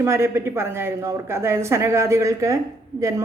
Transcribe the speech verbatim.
മാരെ പറ്റി പറഞ്ഞായിരുന്നു അവർക്ക്, അതായത് സനകാദികൾക്ക് ജന്മം